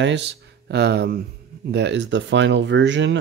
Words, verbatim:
Guys, um, that is the final version